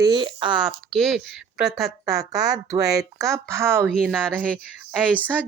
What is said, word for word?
से आपके पृथकता का, द्वैत का भाव ही ना रहे। ऐसा